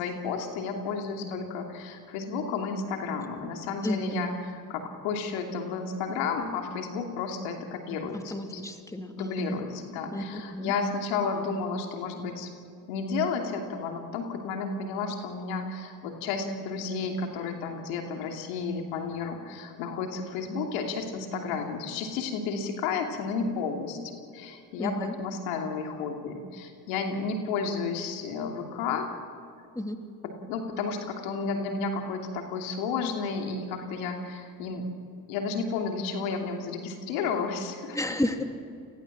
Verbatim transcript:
свои посты я пользуюсь только "Фейсбуком" и "Инстаграмом". На самом деле Мгм. я как пощу это в "Инстаграм", а в "Фейсбук" просто это копируется, то есть Автоматически, да. Ага. дублируется, да. Мгм, мгм. Я сначала думала, что, может быть, не делать этого, но потом в какой-то момент поняла, что у меня вот часть друзей, которые там где-то в России или по миру находятся в "Фейсбуке", а часть в "Инстаграме". То есть частично пересекается, но не полностью. И я Мгм. поэтому оставила их обе. Я не пользуюсь, э, ВК. Мгм. Пот ну, потому что как-то он у меня для меня какой-то такой сложный, и как-то я им я даже не помню, для чего я в нем зарегистрировалась.